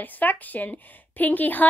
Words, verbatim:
satisfaction, Pinkie